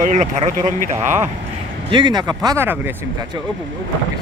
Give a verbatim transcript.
일로 바로 들어옵니다. 여기는 아까 바다라 그랬습니다. 저 어부, 어부